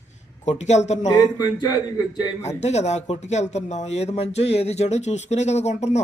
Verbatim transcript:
కొట్టుకెళ్తున్నాం, అంతే కదా, కొట్టుకెళ్తున్నాం, ఏది మంచో ఏది చెడో చూసుకునే కదా కొంటున్నాం.